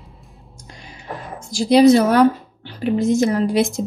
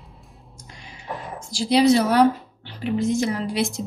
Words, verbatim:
Значит, я взяла приблизительно двести